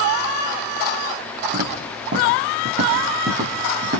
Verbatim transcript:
(no speech)